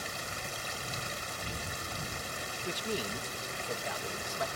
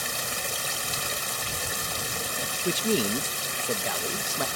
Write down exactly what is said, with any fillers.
Which means, said Baloo,